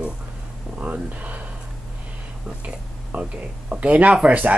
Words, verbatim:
One. Okay. Okay. Okay. Now first.